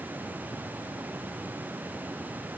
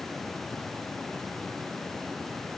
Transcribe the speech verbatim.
(no speech)